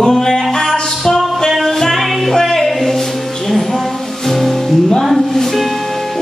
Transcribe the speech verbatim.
Only I spoke their language and had money.